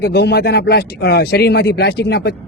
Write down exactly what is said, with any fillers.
ગૌ માતાના પ્લાસ્ટિક શરીરમાંથી પ્લાસ્ટિકના